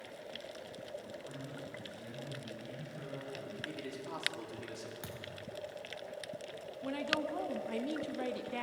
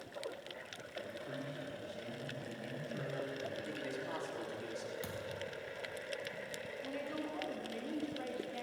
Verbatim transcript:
When I go home, I mean to write it down.